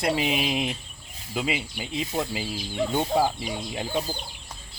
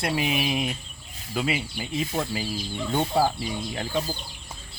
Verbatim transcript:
Kasi may dumi, may ipot, may lupa, may alikabok.